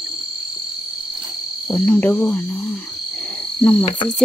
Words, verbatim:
còn nông đâu nó nông mà gì